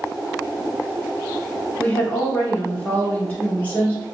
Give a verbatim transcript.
We had already on the following tombs sent